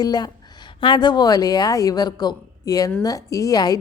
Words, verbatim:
ഇല്ല. അതുപോലെയാ ഇവർക്കും എന്ന് ഈ ഐ